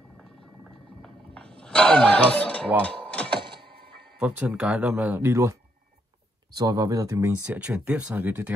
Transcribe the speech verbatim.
Oh my god, wow. Vấp chân cái đâm là đi luôn. Rồi và bây giờ thì mình sẽ chuyển tiếp sang game tiếp theo.